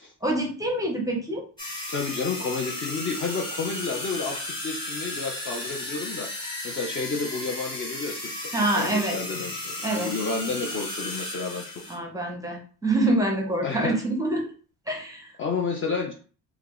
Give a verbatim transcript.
O ciddi miydi peki? Tabii canım, komedi filmi değil. Hadi bak, komedilerde böyle absürtleştirmeyi biraz kaldırabiliyorum da. Mesela şeyde de bu yabani geliyor ya Türkçe. Ha evet. Evet. Güvenden de korkuyorum mesela ben çok. Aa, ben de. Ben de korkardım. Ama mesela